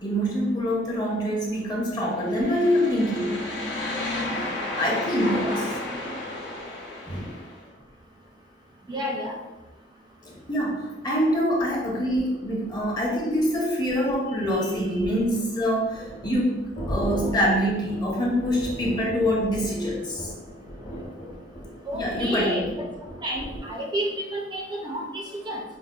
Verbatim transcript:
emotional pull of the wrong choice becomes stronger than logical thinking. I think yes. Yeah, yeah. Yeah, and uh, I agree with. Uh, I think this uh, fear of losing means uh, you uh, stability often push people toward decisions. Yeah, you continue. Okay, but sometimes I feel people make the wrong decisions.